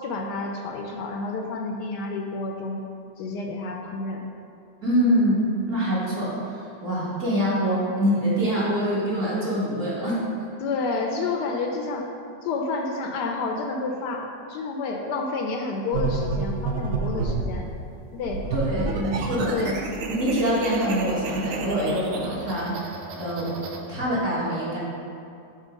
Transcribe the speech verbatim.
去把它炒一炒，然后再放进电压力锅中，直接给它烹饪。嗯，那还不错。哇，电压锅，你的电压锅就用来做卤味了。对，其实我感觉这项做饭这项爱好真的会发，真的会浪费你很多的时间，花费很多的时间。你得，对，是的。对，你提到电饭锅，我想起来，我有一个朋友，他，呃，他的爱好也感